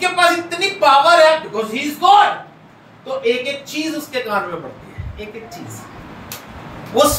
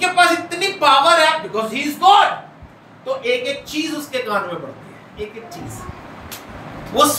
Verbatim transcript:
के पास इतनी पावर है बिकॉज ही इज गॉड, तो एक एक चीज उसके कान में पड़ती है, एक एक चीज। वो